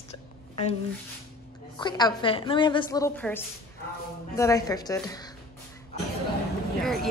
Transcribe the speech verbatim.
and quick outfit. And then we have this little purse that I thrifted. Very